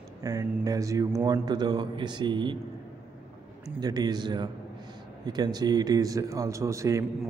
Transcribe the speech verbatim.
And as you move on to the A C, that is uh, you can see it is also same